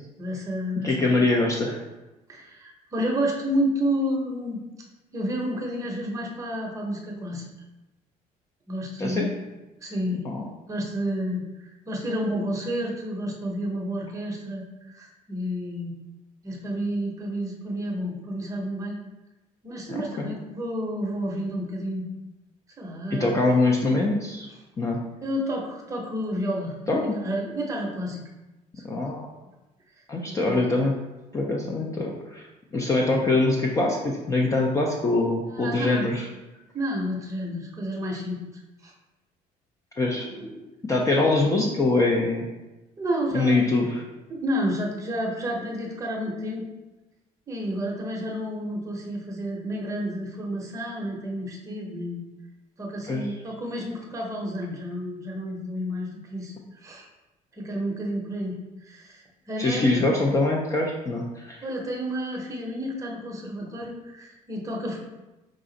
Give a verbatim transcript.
Dessa, O que é que a dessa... Maria gosta? Olha, eu gosto muito. Eu vejo um bocadinho às vezes mais para, para a música clássica. Gosto. É assim? Sim. Oh. Gosto, de, gosto de ir a um bom concerto, gosto de ouvir uma boa orquestra. E isso para mim, para mim, para mim é bom, para mim sabe bem. Mas, mas okay. também vou, vou ouvindo um bocadinho. Sei lá. E toca algum instrumento? Não. Eu toco, toco viola. Toco? Guitarra, guitarra clássica. Oh. Ah, olha, também, por acaso também toco. Mas também toca música clássica, tipo na guitarra clássica ou ah, outros géneros? Não, outros géneros, coisas mais simples. Pois, está a ter aulas de música ou é não, já, no YouTube? Não, já, já, já aprendi a tocar há muito tempo e agora também já não, não estou assim a fazer nem grande formação, nem tenho investido, nem toco assim, toco o mesmo que tocava há uns anos, já não, já não evolui mais do que isso, ficar um bocadinho por aí. Os seus filhos gostam também de tocar? Não. Olha, tenho uma filha minha que está no conservatório e toca